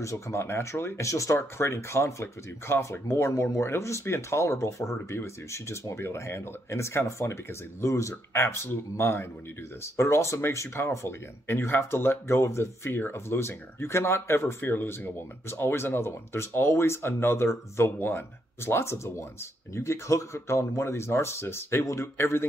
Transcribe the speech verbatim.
will come out naturally, and she'll start creating conflict with you, conflict more and more and more, and it'll just be intolerable for her to be with you. She just won't be able to handle it. And it's kind of funny because they lose their absolute mind when you do this. But it also makes you powerful again, and you have to let go of the fear of losing her. You cannot ever fear losing a woman. There's always another one. There's always another the one. There's lots of the ones. And you get hooked on one of these narcissists, they will do everything